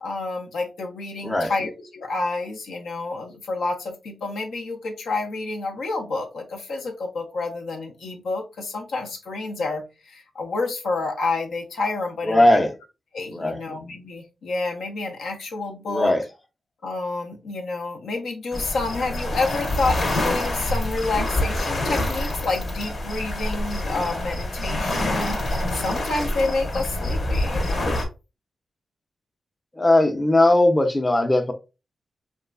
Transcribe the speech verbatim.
Um, like the reading Right. tires your eyes, you know, for lots of people. Maybe you could try reading a real book, like a physical book rather than an ebook, because sometimes screens are, are worse for our eye. They tire them, but in a good Right. way, you Right. know, maybe, yeah, maybe an actual book. Right. Um, you know, maybe do some. Have you ever thought of doing some relaxation techniques like deep breathing, uh, meditation? Sometimes they make us sleepy, you know. Uh, no, but you know, I definitely